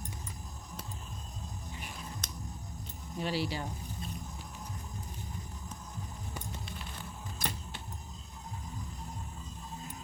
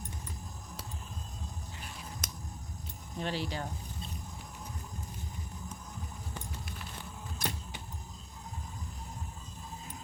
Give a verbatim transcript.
এবার এইটা